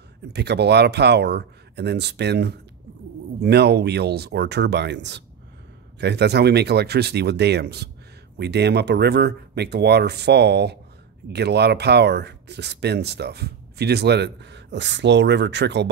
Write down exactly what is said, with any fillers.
and pick up a lot of power and then spin mill wheels or turbines. Okay, that's how we make electricity with dams. We dam up a river, make the water fall, get a lot of power to spin stuff. If you just let it, a slow river trickle by,